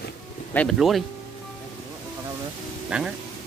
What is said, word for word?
Lấy bịch lúa đi. Đắng á.